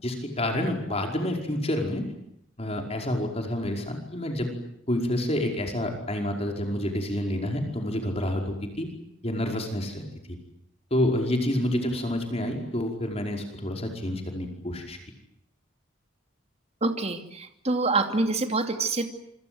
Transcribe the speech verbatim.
जिसके कारण बाद में फ्यूचर में अ, ऐसा होता था मेरे साथ कि मैं जब कोई फिर से एक ऐसा टाइम आता था जब मुझे डिसीज़न लेना है, तो मुझे घबराहट होती थी या नर्वसनेस रहती थी। तो ये चीज़ मुझे जब समझ में आई, तो फिर मैंने इसको थोड़ा-सा चेंज करने की कोशिश की। ओके, तो आपने जैसे बहुत अच्छे से